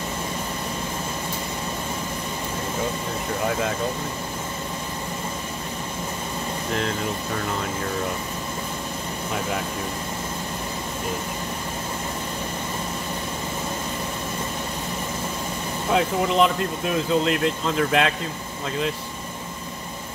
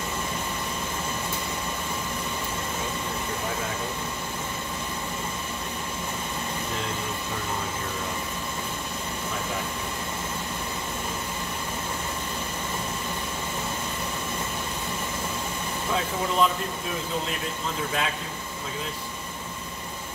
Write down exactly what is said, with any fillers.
Oh, should high back open. And it'll turn on your uh, high vacuum gauge. Alright, so what a lot of people do is they'll leave it under vacuum like this.